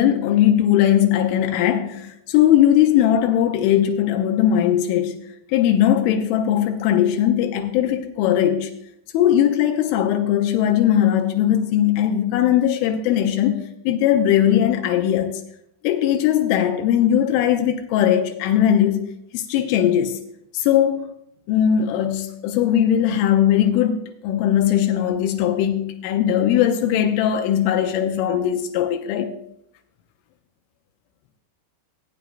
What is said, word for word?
then only two lines I can add. So youth is not about age but about the mindsets. They did not wait for perfect condition, they acted with courage. So youth like a Savarkar, Shivaji Maharaj, Bhagat Singh and Vivekananda shaped the nation with their bravery and ideas. They teach us that when youth rise with courage and values, history changes. So Mm, uh, s- so we will have a very good uh, conversation on this topic, and uh, we also get uh, inspiration from this topic, right?